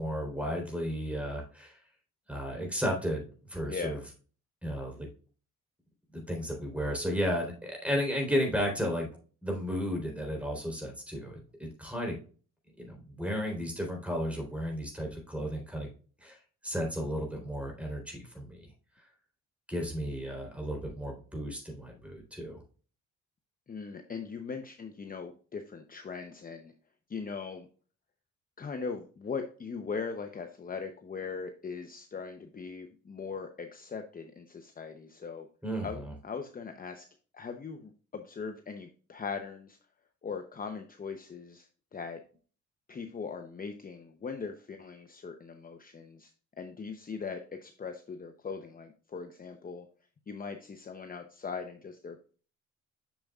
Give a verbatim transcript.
more widely uh, uh, accepted for sort Yeah. of you know the the things that we wear. So yeah, and and getting back to like the mood that it also sets too. It, it kind of you know wearing these different colors or wearing these types of clothing kind of sets a little bit more energy for me. Gives me uh, a little bit more boost in my mood too. Mm, and you mentioned, you know, different trends and, you know, kind of what you wear, like athletic wear, is starting to be more accepted in society. So I, w- hmm I was going to ask, have you observed any patterns or common choices that people are making when they're feeling certain emotions? And do you see that expressed through their clothing? Like, for example, you might see someone outside in just their